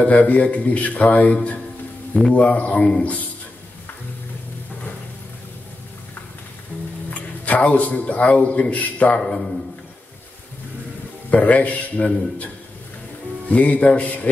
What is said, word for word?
der Wirklichkeit nur Angst. Tausend Augen starren, berechnend, jeder Schritt